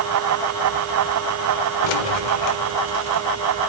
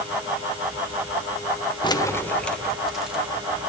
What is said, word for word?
(no speech)